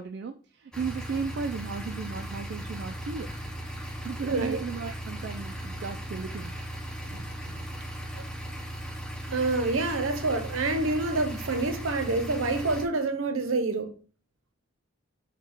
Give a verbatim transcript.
You know, use the same part, how to do not, how to do not feel it. Because I do not sometimes just feel it. Uh, yeah, that's what. And you know, the funniest part is the wife also doesn't know it is the hero.